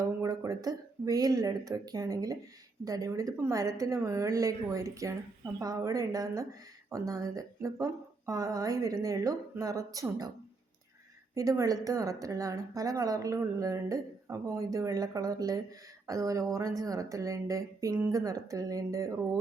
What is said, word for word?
അതും കൂടെ കൊടുത്ത് വെയിലിലെടുത്ത് വയ്ക്കുകയാണെങ്കിൽ ഇത് അടിപൊളി. ഇതിപ്പോൾ മരത്തിൻ്റെ മുകളിലേക്ക് പോയിരിക്കുകയാണ്. അപ്പോൾ അവിടെ ഉണ്ടാകുന്ന ഒന്നാമത് ഇതിപ്പം ആയി വരുന്നേ ഉള്ളൂ, നിറച്ചും ഉണ്ടാവും. ഇത് വെളുത്ത നിറത്തിലുള്ളതാണ്, പല കളറിലും ഉള്ളതുണ്ട്. അപ്പോൾ ഇത് വെള്ള കളറിൽ, അതുപോലെ ഓറഞ്ച് നിറത്തിലുണ്ട്, പിങ്ക് നിറത്തിലുണ്ട്, റോസ്